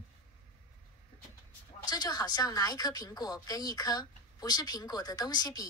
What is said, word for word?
这就好像拿一颗苹果跟一颗不是苹果的东西比，